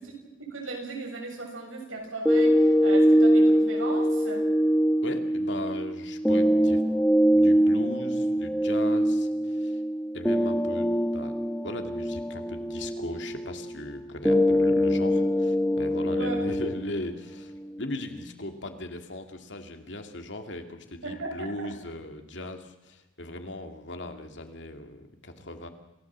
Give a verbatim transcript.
Tu écoutes la musique des années soixante-dix quatre-vingts, euh, est-ce que tu as des préférences? Oui, ben, je pourrais te dire du blues, du jazz, et même un peu, bah, voilà, des musiques un peu disco. Je sais pas si tu connais un peu le, le genre. Mais voilà, Ouais, les, ouais. les, les- les musiques disco, pas d'éléphant, tout ça, j'aime bien ce genre. Et comme je t'ai dit, blues, euh, jazz, mais vraiment, voilà, les années euh, quatre-vingts.